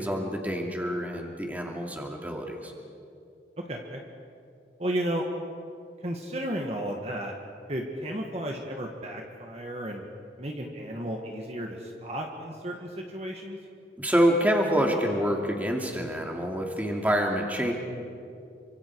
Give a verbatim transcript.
on the danger and the animal's own abilities. Okay. Well, you know, considering all of that, could camouflage ever backfire and make an animal easier to spot in certain situations? So, camouflage can work against an animal if the environment changes